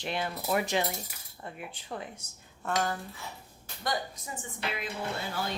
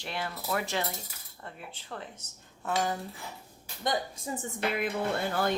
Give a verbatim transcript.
jam or jelly of your choice. Um, but since it's variable and all you